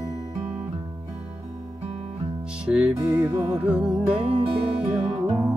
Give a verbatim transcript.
십이월은 내게